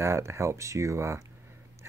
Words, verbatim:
that helps you uh,